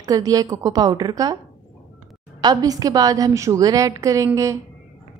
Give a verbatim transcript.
कर दिया है कोको पाउडर का। अब इसके बाद हम शुगर ऐड करेंगे।